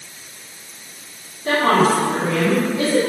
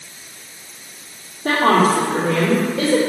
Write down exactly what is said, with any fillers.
Step-on screw is